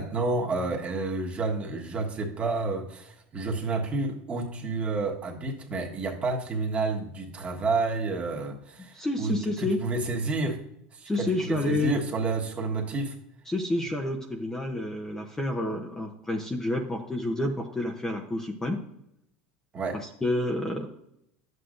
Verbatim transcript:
Maintenant, euh, euh, je, ne, je ne sais pas, euh, je ne me souviens plus où tu euh, habites, mais il n'y a pas un tribunal du travail euh, Si, où, si, si, que tu si. pouvais saisir, Si, que si, tu je suis pouvais saisir allé. sur le, sur le motif. Si, si, je suis allé au tribunal. Euh, l'affaire, euh, en principe, je vais porter, je voudrais porter l'affaire à la Cour suprême Ouais, parce que euh,